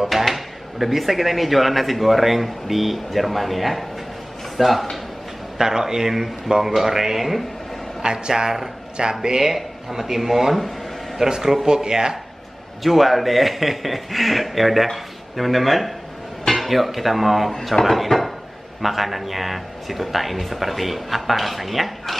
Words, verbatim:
Oke, udah bisa kita nih jualan nasi goreng di Jerman ya. So, taruhin bawang goreng, acar, cabe, sama timun, terus kerupuk ya. Jual deh. Ya udah, teman-teman. Yuk kita mau cobain makanannya si Tuta ini seperti apa rasanya.